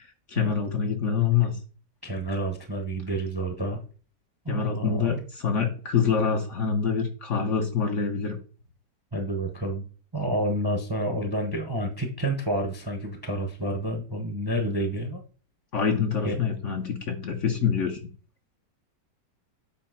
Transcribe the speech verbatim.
Kemer altına gitmeden olmaz. Kemer altına bir gideriz orada. Kemer altında sana kızlara hanımda bir kahve ısmarlayabilirim. Hadi bakalım. Ondan sonra oradan bir antik kent vardı sanki bu taraflarda. O neredeydi? Aydın tarafına yakın antik kent. Efes'i biliyorsun.